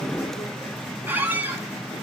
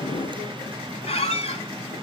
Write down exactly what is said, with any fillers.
(no speech)